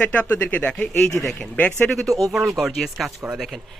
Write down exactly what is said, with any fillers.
সাইডটা আপনাদেরকে দেখাই, এই যে দেখেন ব্যাক সাইডে কিন্তু ওভারঅল গর্জিয়াস কাজ করা, দেখেন